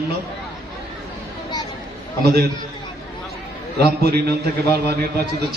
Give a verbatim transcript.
আমাদের রামপুর ইউনিয়ন থেকে বারবার নির্বাচিত